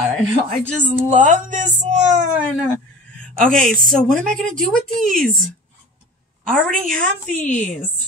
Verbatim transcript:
I know, I just love this one. Okay, so what am I gonna do with these? I already have these.